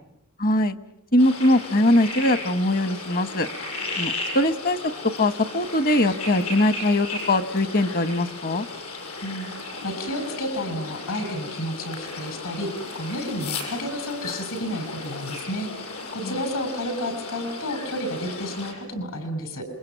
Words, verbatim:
はい。沈黙も会話の一部だと思うようにします。あの、ストレス対策とかサポートでやってはいけない対応とか注意点ってありますか？うん、まあ、気をつけたいのは相手の気持ちを否定したり、こう無理に励まそうとしすぎないことなんですね。こう辛さを軽く扱うと距離ができてしまうこともあるんです。